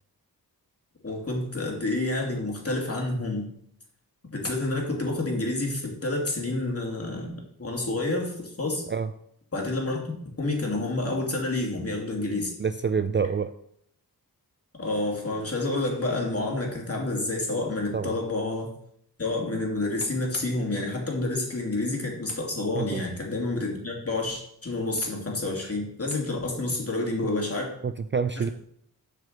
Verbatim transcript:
وكنت قد ايه يعني مختلف عنهم، بالذات ان انا كنت باخد انجليزي في الثلاث سنين آه، وانا صغير في الخاص. اه، وبعدين لما رحت الحكومي كانوا هم اول سنه ليهم ياخدوا انجليزي. لسه بيبدأوا بقى. اه، فمش عايز اقول لك بقى المعامله كانت عامله ازاي، سواء من طبعا. الطلبه سواء من المدرسين نفسيهم. يعني حتى مدرسه الانجليزي كانت مستقصداني، طبعا. يعني كانت دايما بتديني اربعة وعشرين ونص من خمسة وعشرين، لازم تنقصني نص الدرجه دي، ما ببقاش عارف. ما تفهمش ليه.